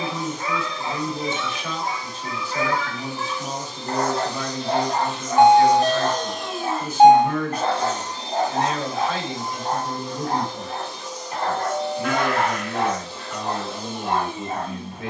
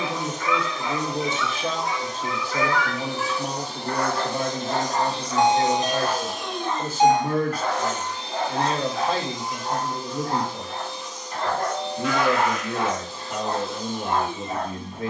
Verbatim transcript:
On the first wing-built Shop, which is selected one of the smallest of the Earth's surviving birds housing in the tail of the iceberg, the submerged lizard, an air of hiding from something it was looking for. Yes, neither of them realized how their own lives were being invaded.